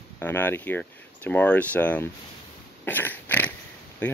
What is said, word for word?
I'm out of here. Tomorrow's um